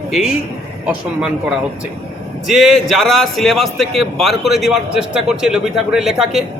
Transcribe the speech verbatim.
এই অসম্মান করা হচ্ছে। যে যারা সিলেবাস থেকে বার করে দেওয়ার চেষ্টা করছে রবি ঠাকুরের লেখাকে,